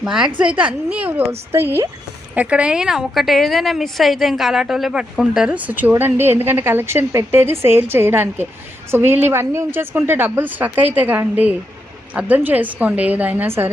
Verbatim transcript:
Maths అయితే అన్నీ వస్తాయి, ఎక్కడైనా ఒకటి ఏదైనా మిస్ అయితే ఇంకా అలాంటి పట్టుకుంటారు. సో చూడండి, ఎందుకంటే కలెక్షన్ పెట్టేది సేల్ చేయడానికి. సో వీళ్ళు ఇవన్నీ ఉంచేసుకుంటే డబ్బులు స్ట్రక్ అయితే కాండి, అర్థం చేసుకోండి ఏదైనా సరే.